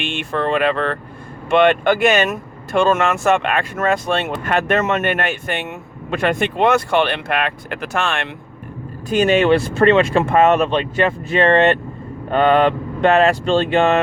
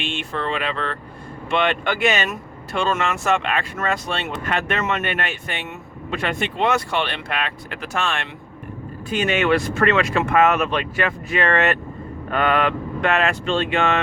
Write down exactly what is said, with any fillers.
beef or whatever. But again, Total Nonstop Action Wrestling had their Monday night thing, which I think was called Impact at the time. T N A was pretty much compiled of like Jeff Jarrett, uh, Badass Billy Gunn,